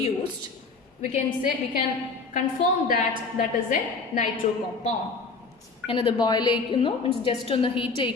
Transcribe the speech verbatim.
used, we can say, we can confirm that that is a nitro compound. And the boil means just on the heat